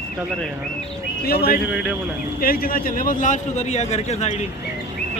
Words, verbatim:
चल रहे हैं यार, वीडियो बनाए एक जगह चले, बस लास्ट उधर ही है घर के साइड ही।